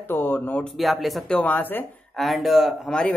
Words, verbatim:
तो नोट्स भी आप ले सकते हो वहां से। एंड uh, हमारी